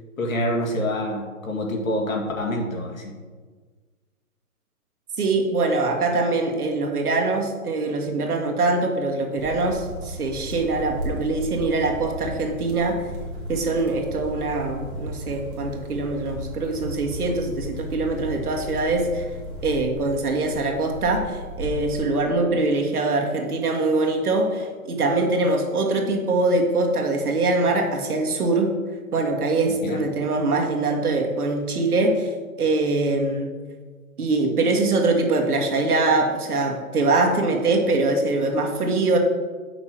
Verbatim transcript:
Por lo general uno se va como tipo campamento, así. Sí, bueno, acá también en los veranos, eh, en los inviernos no tanto, pero en los veranos se llena la- lo que le dicen ir a la costa argentina, que son esto una, no sé cuántos kilómetros, creo que son seiscientos, setecientos kilómetros de todas ciudades eh, con salidas a la costa. Eh, es un lugar muy privilegiado de Argentina, muy bonito. Y también tenemos otro tipo de costa de salida al mar hacia el sur, bueno, que ahí es donde Bien. tenemos más lindante con Chile. eh, y, pero ese es otro tipo de playa. Ahí la, o sea, te vas, te metes, pero es, es más frío,